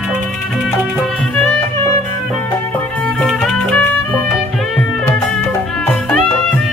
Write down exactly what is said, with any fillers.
(no speech)